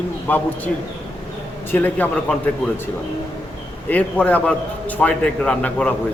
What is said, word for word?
বাবুর্চির ছেলেকে আমরা কন্ট্যাক্ট করেছিলাম। এরপরে আবার ছয় ডেক রান্না করা হয়েছে।